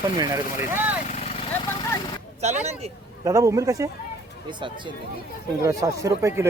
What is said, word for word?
पण मिळणार आहे तुम्हाला चालू नाही दादा बोंबील कसे हे सातशे सातशे रुपये किलो